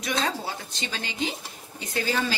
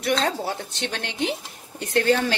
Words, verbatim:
जो है बहुत अच्छी बनेगी। इसे भी हम